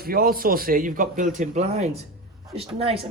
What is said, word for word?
You also say you've got built-in blinds. Just nice.